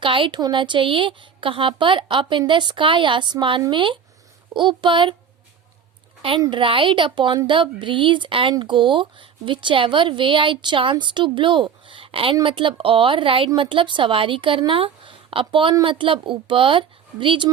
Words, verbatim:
Kite होना चाहिए। कहाँ पर? अप इन द स्काई, आसमान में ऊपर। And ride upon the breeze and go which ever way I chance to blow. And मतलब और, राइड मतलब सवारी करना, अपॉन मतलब ऊपर, ब्रिज